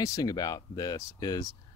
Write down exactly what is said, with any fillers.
nice thing about this is